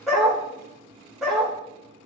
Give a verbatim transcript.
(no speech)